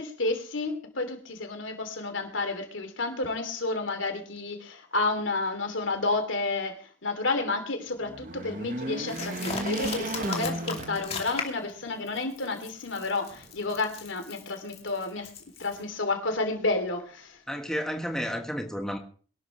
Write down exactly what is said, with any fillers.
stessi e poi tutti secondo me possono cantare perché il canto non è solo magari chi ha una, non so, una dote naturale, ma anche e soprattutto per me chi riesce a trasmettere. Io preferisco magari ascoltare un brano di una persona che non è intonatissima, però dico cazzo mi ha, mi ha trasmetto- mi ha trasmesso qualcosa di bello. Anche, anche a me, anche a me torna